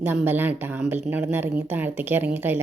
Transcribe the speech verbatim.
ഇത് അമ്പലമാണ് കേട്ടോ. അമ്പലത്തിൻ്റെ അവിടെ നിന്ന് ഇറങ്ങി താഴത്തേക്ക് ഇറങ്ങി കൈലാ